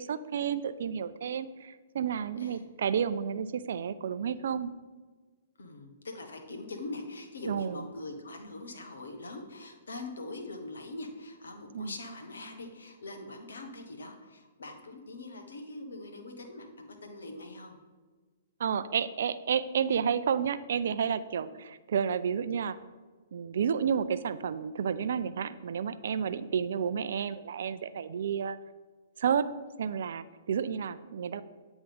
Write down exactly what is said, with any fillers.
search thêm, tự tìm hiểu thêm xem là những cái cái điều mà người ta chia sẻ có đúng hay không. Ừm, tức là phải kiểm chứng nè. Thí dụ như một Ồ, người có ảnh hưởng xã hội lớn, tên tuổi lừng lẫy nha, ở một ngôi ừm, sao hạng A đi, lên quảng cáo một cái gì đó, bạn cũng dĩ nhiên là thấy cái người người này uy tín mà, bạn có tin liền ngay hông? ờ, em em em em thì hay không nhá, em thì hay là, kiểu, thường là ví dụ như là, ừm, ví dụ như một cái sản phẩm thực phẩm chức năng chẳng hạn, mà nếu mà em mà định tìm cho bố mẹ em là em sẽ phải đi, ơ, search xem là ví dụ như là người ta